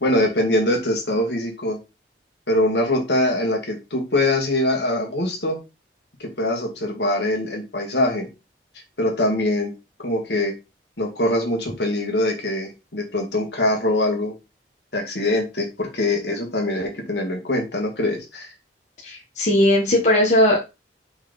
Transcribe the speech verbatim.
Bueno, dependiendo de tu estado físico, pero una ruta en la que tú puedas ir a, a gusto, que puedas observar el, el paisaje, pero también como que no corras mucho peligro de que de pronto un carro o algo te accidente, porque eso también hay que tenerlo en cuenta, ¿no crees? Sí, sí, por eso